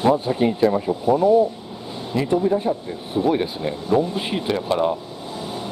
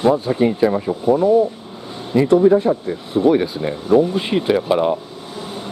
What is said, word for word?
まず先に言っちゃいましょう。このに扉車ってすごいですね。ロングシートやから